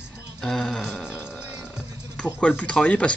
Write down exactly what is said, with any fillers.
Euh, pourquoi le plus travailler? Parce